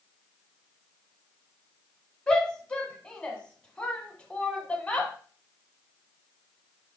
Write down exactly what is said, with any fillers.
Mister Penis, turn toward the map.